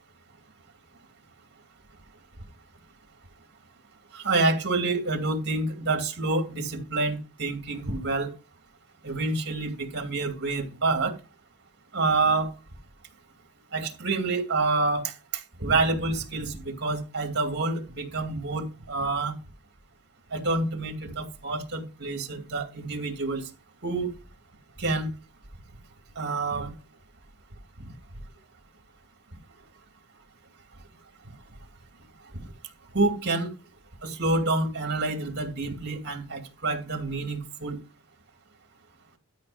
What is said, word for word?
I actually uh, do think that slow, disciplined thinking will eventually become a rare but uh, extremely uh, valuable skills because as the world become more uh, automated, the faster places the individuals who can um, who can slow down, analyze the deeply, and extract the meaningful